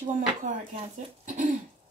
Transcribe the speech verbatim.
One more card, Cancer.